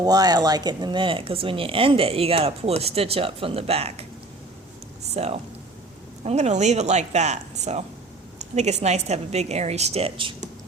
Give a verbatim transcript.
Why I like it in a minute, because when you end it, you got to pull a stitch up from the back. So I'm going to leave it like that. So I think it's nice to have a big airy stitch.